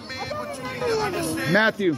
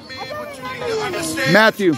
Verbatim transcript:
Matthew.